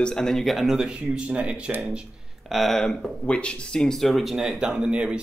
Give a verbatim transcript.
and then you get another huge genetic change, um, which seems to originate down in the Near East.